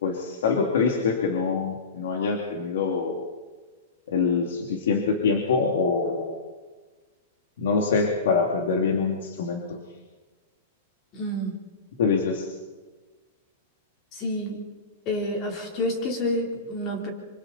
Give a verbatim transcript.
pues algo triste que no, no haya tenido el suficiente tiempo o no lo sé, para aprender bien un instrumento. Mm. ¿Qué dices? Sí, eh, af yo es que soy una per